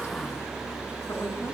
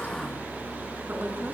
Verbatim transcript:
Selamat